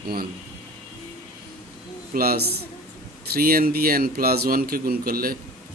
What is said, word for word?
one plus three N दिए N plus one के गुण कर ले